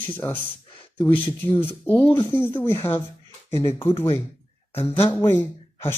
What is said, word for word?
teaches us that we should use all the things that we have in a good way, and that way